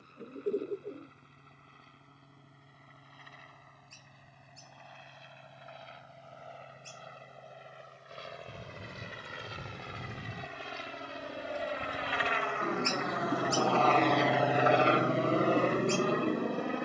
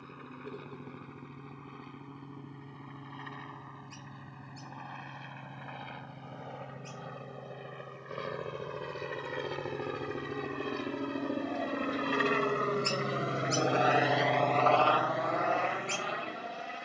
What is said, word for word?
(no speech)